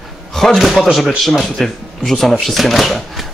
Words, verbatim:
Choćby po to, żeby trzymać tutaj wrzucone wszystkie nasze